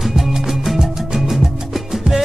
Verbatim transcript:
(no speech)